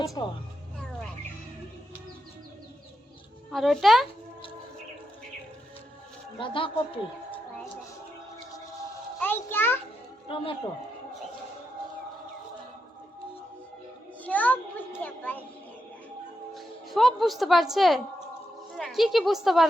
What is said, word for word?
আর ওটা বাঁধাকপি, টমেটো, সব বুঝতে পারছে। কি কি বুঝতে পারবে?